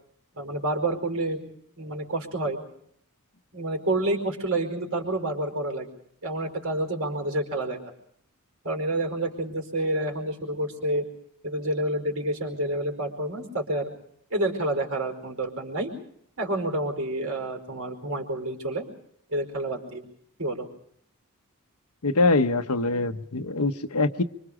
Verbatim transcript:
মানে বারবার করলে মানে কষ্ট হয়, মানে করলেই কষ্ট লাগে কিন্তু তারপরেও বারবার করা লাগে। এমন একটা কাজ হচ্ছে বাংলাদেশের খেলা দেখা। কারণ এরা এখন যা খেলতেছে, এরা এখন যা শুরু করছে, এদের যে লেভেলের ডেডিকেশন, যে লেভেলের পারফরমেন্স, তাতে আর এদের খেলা দেখার আর কোনো দরকার নাই। এখন মোটামুটি আহ তোমার ঘুমায় পড়লেই চলে এদের খেলা বাদ দিয়ে। কি বলো? এটাই আসলে, একই